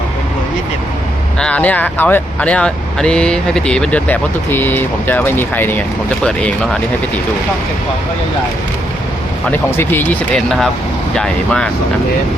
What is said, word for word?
เป็นเบอร์ยี่สิบอ่าอันนี้เอาอันนี้อันนี้ให้พี่ตีเป็นเดินแบบเพราะทุกทีผมจะไม่มีใครนี่ไงผมจะเปิดเองเนาะอันนี้ให้พี่ตีดูช่องเก็บของก็ใหญ่ๆอันนี้ของ ซี พี ยี่สิบเอ็น นะครับใหญ่มากนะ